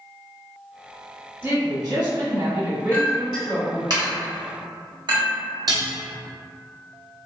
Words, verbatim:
Dig would just been happy to break through trouble.